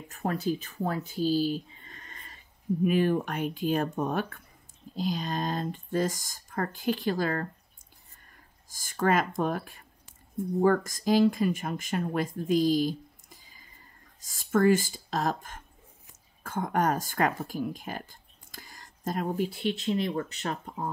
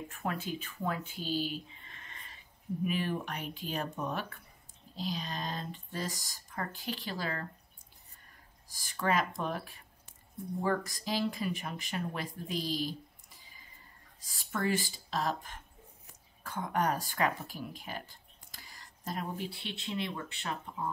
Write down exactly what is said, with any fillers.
twenty twenty new idea book, and this particular scrapbook works in conjunction with the spruced up uh, scrapbooking kit that I will be teaching a workshop on.